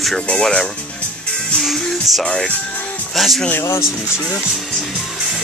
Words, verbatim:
Sure, but whatever. Sorry. That's really awesome. See this?